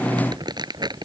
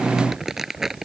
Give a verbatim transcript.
(no speech)